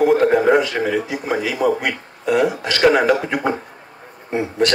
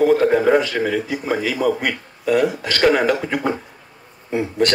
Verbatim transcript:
ko ta gandara shemere tikuma nyima gwi eh ashika nanda kujugura